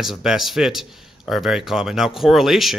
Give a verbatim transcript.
of best fit are very common. Now, correlation